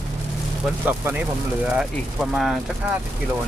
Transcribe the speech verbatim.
ฝนตกตอนนี้ผมเหลืออีกประมาณสักห้าสิบกิโล